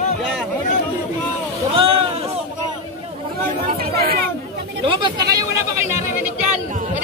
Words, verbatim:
Lumabas na kayo, wala ba kayo narinig dyan?